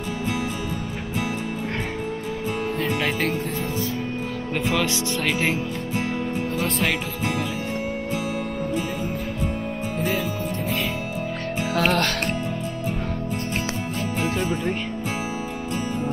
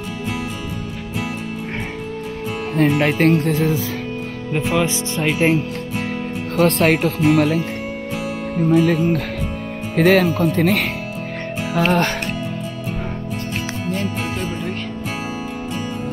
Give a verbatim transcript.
And I think this is the first sighting, first sight of Nemaling. Nemaling ide ankontini. Ah, nen talpe bitri.